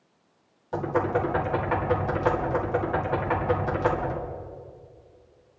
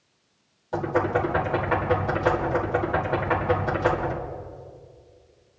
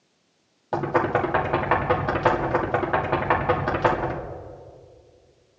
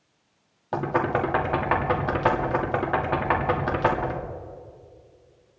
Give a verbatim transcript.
(no speech)